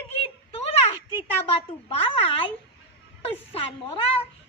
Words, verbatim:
Gitulah cerita batu balai. Pesan moral